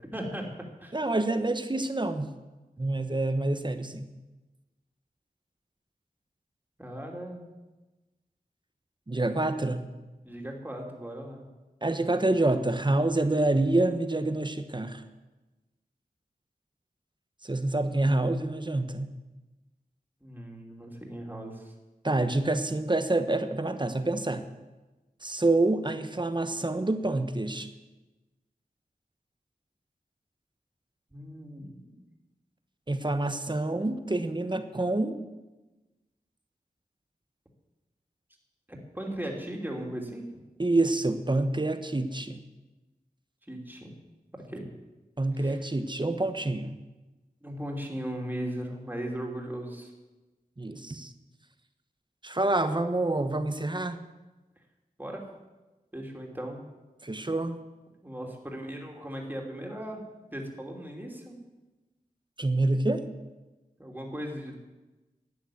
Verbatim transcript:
Não, mas não é difícil, não. Mas é, mas é sério, sim. Cara, Dica quatro. diga quatro, bora lá. A dica quatro é idiota. House adoraria me diagnosticar. Se você não sabe quem é House, não adianta. Hum, não sei quem é House. Tá, dica cinco, essa é é pra matar, só pensar. Sou a inflamação do pâncreas. Hum, Inflamação termina com. é pancreatite, alguma coisa assim? Isso, pancreatite. Tite. Ok. Pancreatite. Um pontinho. Um pontinho mísero, mas orgulhoso. Isso. Deixa eu falar, vamos, vamos encerrar? Bora? Fechou então. Fechou? O nosso primeiro, como é que é a primeira que você falou no início? Primeiro o quê? Alguma coisa de